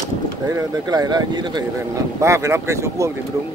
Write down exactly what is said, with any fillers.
Đấy là cái này là anh nghĩ nó phải là ba phẩy năm cây số vuông thì mới đúng.